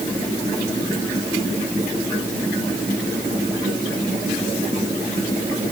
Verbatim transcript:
(no speech)